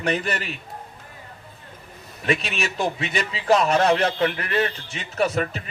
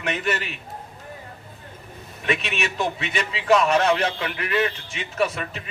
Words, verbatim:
नहीं दे रही, लेकिन ये तो बीजेपी का हारा हुआ कैंडिडेट जीत का सर्टिफिकेट